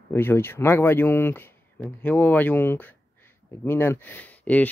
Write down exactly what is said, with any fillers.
Úgyhogy meg vagyunk, meg jó vagyunk, meg minden, és